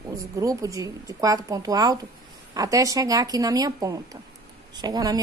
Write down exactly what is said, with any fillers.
os grupos de, de quatro pontos altos até chegar aqui na minha ponta. Chegar na minha